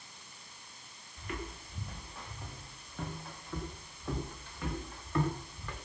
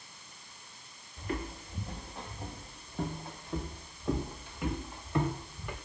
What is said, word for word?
(no speech)